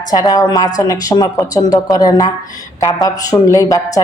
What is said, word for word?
বাচ্চারাও মাছ অনেক সময় পছন্দ করে না, কাবাব শুনলেই বাচ্চা